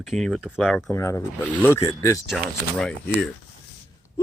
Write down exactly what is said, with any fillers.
Bikini with the flower coming out of it. But look at this Johnson right here.